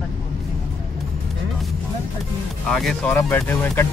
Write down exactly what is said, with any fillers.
आगे सौरभ बैठे हुए हैं।